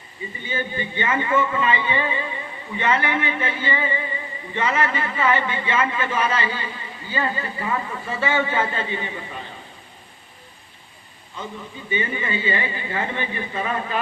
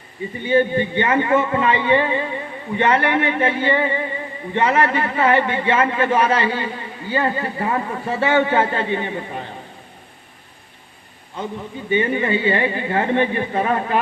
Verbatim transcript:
इसलिए विज्ञान को अपनाइए, उजाले में चलिए। उजाला दिखता है विज्ञान के द्वारा ही, यह सिद्धांत सदैव चाचा जी ने बताया और उसकी देन रही है कि घर में जिस तरह का